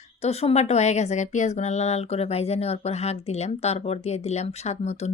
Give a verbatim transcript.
তো সোমবারটা হয়ে গেছে, পেঁয়াজগুলো লাল লাল করে ভাইজা নেওয়ার পর হাঁক দিলাম, তারপর দিয়ে দিলাম স্বাদ মতো